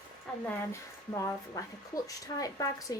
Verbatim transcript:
and then more of like a clutch type bag, so